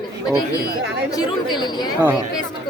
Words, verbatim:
म्हणजे ही चिरून केलेली आहे, पेस्ट